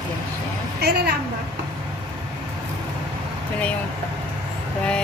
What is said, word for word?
Yan siya. Ay, lalamba. Ito na yung